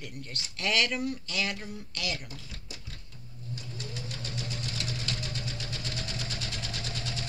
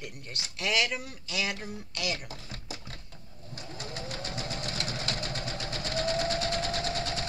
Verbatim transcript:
and just add them, add them, add them.